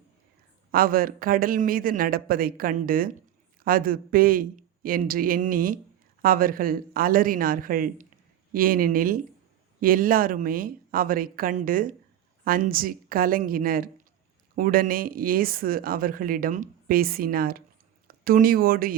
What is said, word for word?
அவர் கடல் மீது நடப்பதைக் கண்டு அது பேய் என்று எண்ணி அவர்கள் அலறினார்கள். ஏனெனில் எல்லாருமே அவரை கண்டு அஞ்சி கலங்கினர். உடனே இயேசு அவர்களிடம் பேசினார். துணிவோடு